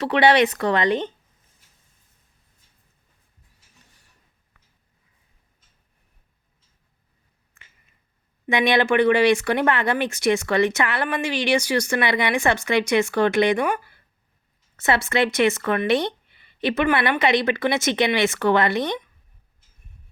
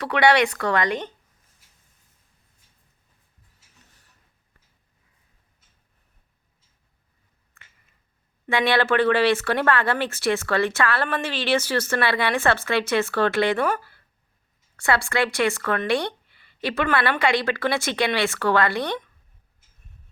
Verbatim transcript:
ఉప్పు కూడా వేసుకోవాలి. ధనియాల పొడి కూడా వేసుకొని బాగా మిక్స్ చేసుకోవాలి. చాలామంది వీడియోస్ చూస్తున్నారు కానీ సబ్స్క్రైబ్ చేసుకోవట్లేదు, సబ్స్క్రైబ్ చేసుకోండి. ఇప్పుడు మనం కడిగి పెట్టుకున్న చికెన్ వేసుకోవాలి.